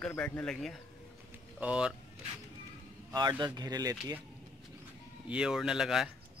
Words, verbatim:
कर बैठने लगी है और आठ दस घेरे लेती है। ये उड़ने लगा है।